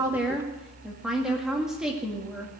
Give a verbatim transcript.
there and find out how mistaken you were.